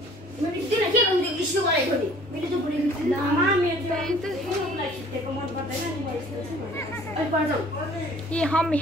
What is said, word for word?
मैले दिन के गर्नु इस्यु गरेको नि मैले त बुढी मिल्छ न मामी त मलाई छिटेको मन पर्दैन नि म यस्तो छु अनि पर्छ ए हम